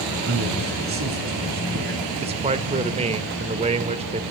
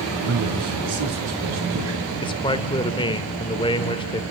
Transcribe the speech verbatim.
It's quite clear to me in the way in which they